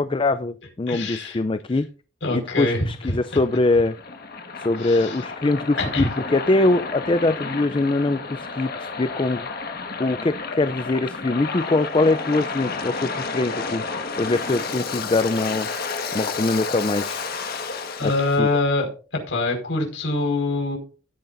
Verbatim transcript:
grava o nome desse filme aqui okay. e depois pesquisa sobre, sobre os crimes do futuro, porque até, eu, até a data de hoje ainda não consegui perceber como, o que é que quer dizer esse filme. E tu, qual, qual é a tua, assim, a tua preferência aqui? Para ver se eu consigo dar uma, uma recomendação mais... Uh, epá, eu curto...